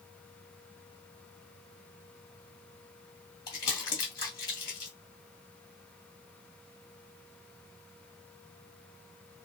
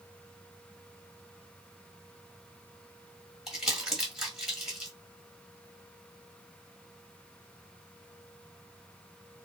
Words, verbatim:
(no speech)